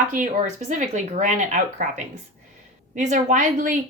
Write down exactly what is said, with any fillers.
rocky or specifically granite outcroppings. These are widely